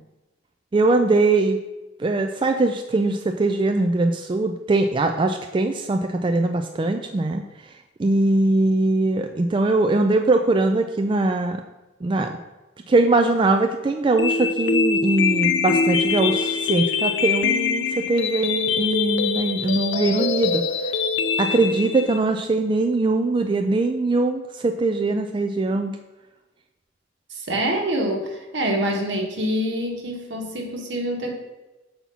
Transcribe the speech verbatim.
Eu andei. eh, Sabe que a gente tem o C T G no Rio Grande do Sul? Tem, a- acho que tem em Santa Catarina bastante, né? E então eu, eu andei procurando aqui na, na. Porque eu imaginava que tem gaúcho aqui e bastante gaúcho suficiente para ter um C T G em- na- no Reino Unido. Acredita que eu não achei nenhum, guria, nenhum C T G nessa região? Sério? É, eu imaginei que, que fosse possível ter.